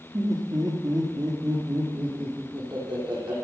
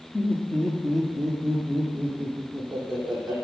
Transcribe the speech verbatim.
(no speech)